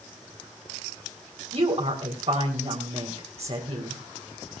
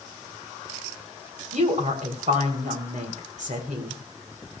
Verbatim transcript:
"You are a fine young man," said he.